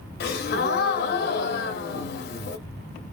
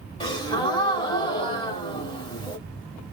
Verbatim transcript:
(no speech)